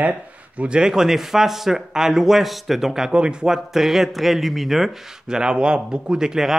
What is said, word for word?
Je vous dirais qu'on est face à l'ouest, donc encore une fois très, très lumineux. Vous allez avoir beaucoup d'éclairage.